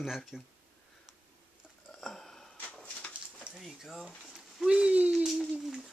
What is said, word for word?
napkin. Uh, there you go. Whee!